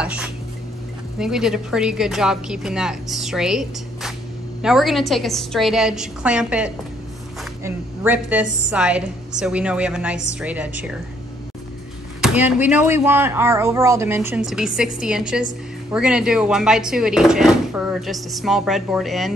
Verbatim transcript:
I think we did a pretty good job keeping that straight. Now we're gonna take a straight edge, clamp it, and rip this side so we know we have a nice straight edge here. And we know we want our overall dimensions to be sixty inches. We're gonna do a one by two at each end for just a small breadboard end.